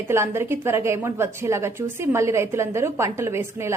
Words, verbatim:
రైతులందరికీ త్వరగా అమౌంట్ వచ్చేలాగా చూసి మళ్ళీ రైతులందరూ పంటలు వేసుకునేలా